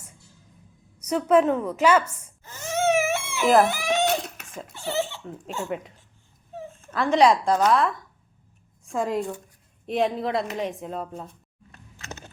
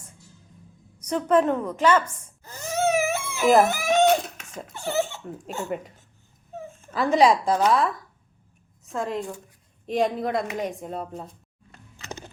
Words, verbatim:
Super నువ్వు claps. ఇక సరే సరే ఇక్కడ పెట్టు. అందులో వేస్తావా? సరే ఇగో ఇవన్నీ కూడా అందులో వేసే లోపల.